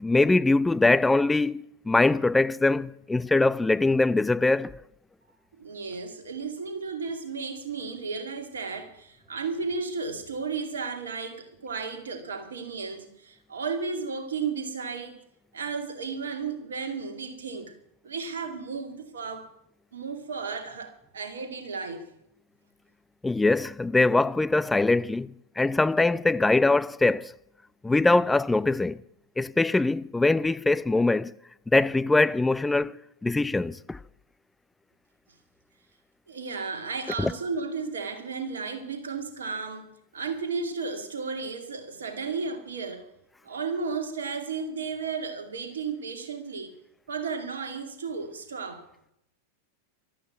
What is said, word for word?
Maybe due to that only mind protects them instead of letting them disappear. Yes, listening to this makes me realize that unfinished stories are like quiet companions, always walking beside us even when we think we have moved far, moved far ahead in life. Yes, they walk with us silently, and sometimes they guide our steps without us noticing, especially when we face moments that require emotional decisions. Yeah, I also noticed that when life becomes calm, unfinished stories suddenly appear, almost as if they were waiting patiently for the noise to stop.